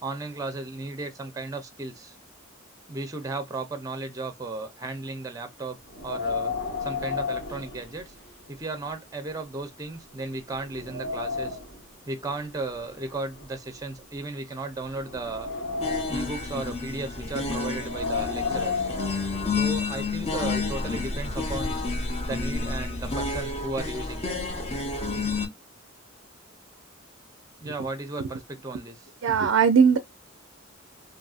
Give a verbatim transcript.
online classes needed some kind of skills. We should have proper knowledge of uh, handling the laptop or uh, some kind of electronic gadgets. If we are not aware of those things, then we can't listen the classes, we can't uh, record the sessions, even we cannot download the ebooks or P D Fs which are provided by the lecturers. So I think uh, it totally depends upon the need and the person who are using it. Yeah, what is your perspective on this? Yeah, I think